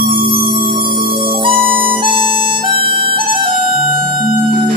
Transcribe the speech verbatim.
(no speech)